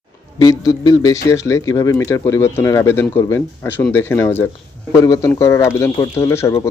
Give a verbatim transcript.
বিদ্যুৎ বিল বেশি আসলে কিভাবে মিটার পরিবর্তনের আবেদন করবেন আসুন দেখে নেওয়া যাক। পরিবর্তন করার আবেদন করতে হলে সর্বপ্রথম